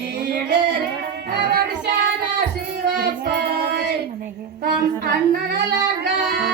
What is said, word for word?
ಅಣ್ಣನ